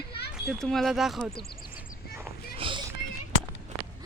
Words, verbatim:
ते तुम्हाला दाखवतो.